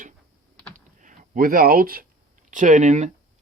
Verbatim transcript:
without turning